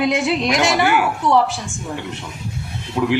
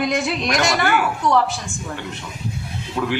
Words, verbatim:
Village ఏదైనా two options ఇవ్వండి. ఇప్పుడు